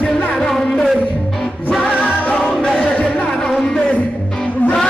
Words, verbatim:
Light on me, ride on me, light on me, ride.